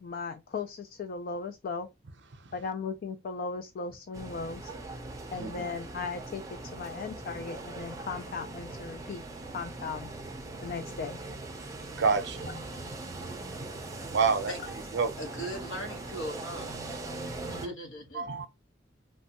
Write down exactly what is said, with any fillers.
my closest to the lowest low. Like I'm looking for lowest low swing lows, and then I take it to my end target, and then compound and to repeat compound the next day. Gotcha. Wow, that's a good learning tool, huh?